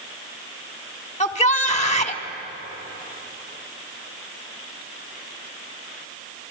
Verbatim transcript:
Oh, God!